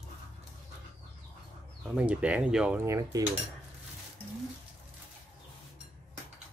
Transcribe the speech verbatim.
Đó, mang vịt đẻ nó vô nó nghe nó kêu.